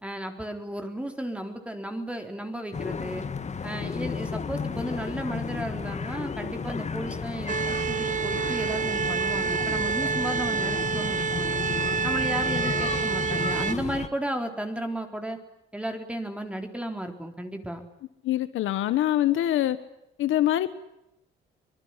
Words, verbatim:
அ அப்ப ஒரு லூசுன்னு நம்புக்க நம்ப நம்ப வைக்கிறது. அ இது சப்போஸ் இப்போ வந்து நல்ல மனிதரா இருந்தாங்கன்னா, கண்டிப்பா அந்த போலீஸ்லாம் கூட்டிட்டு போயிட்டு ஏதாவது ஒண்ணு பண்ணுவாங்க. இப்ப நம்ம லூசு மாரி நம்ம நெனச்சுட்டோம்னு வச்சுக்கோங்க. நம்மள யாரும் எதுவும் கேட்டுக்க மாட்டாங்க. அந்த மாரி கூட அவ தந்திரமா கூட எல்லார்கிட்டயும் அந்த மாரி நடிக்கலாமா இருக்கும். கண்டிப்பா. இருக்கலாம். ஆனா வந்து இத மாரி